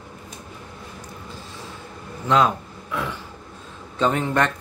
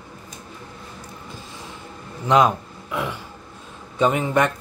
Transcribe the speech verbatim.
Now, coming back